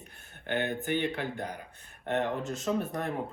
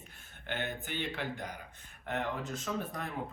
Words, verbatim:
Це є кальдера. Отже, що ми знаємо про